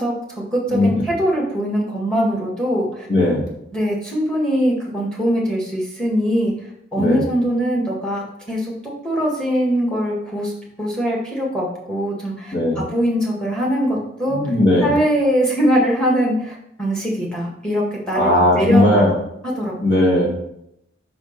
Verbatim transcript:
적 적극적인 음. 태도를 보이는 것만으로도 네. 네 충분히 그건 도움이 될 수 있으니 어느 네. 정도는 너가 계속 똑부러진 걸 고수 고수할 필요가 없고 좀 네. 바보인 척을 하는 것도 네. 사회생활을 하는 방식이다. 이렇게 나를 좀 아 정말 내려놓아 하더라고요. 네.